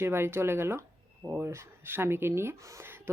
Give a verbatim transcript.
বাড়ি চলে গেল ওর স্বামীকে নিয়ে। তো